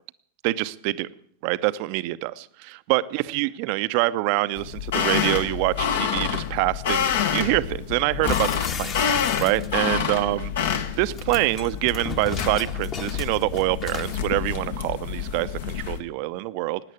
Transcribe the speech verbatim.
They just, they do, right? That's what media does. But if you, you know, you drive around, you listen to the radio, you watch T V, you just pass things, you hear things. And I heard about this plane, right? And um, this plane was given by the Saudi princes, you know, the oil barons, whatever you want to call them, these guys that control the oil in the world.